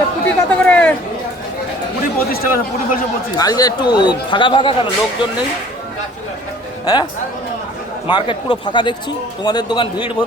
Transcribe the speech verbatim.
পুটি কত করে? পুটি পঁচিশ টাকা, পুটি বলছে পঁচিশ। আজকে একটু ফাঁকা ফাঁকা কেন, লোকজন নেই? হ্যাঁ, মার্কেট পুরো ফাঁকা দেখছি, তোমাদের দোকান ভিড়